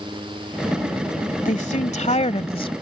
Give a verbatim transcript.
They seem tired of this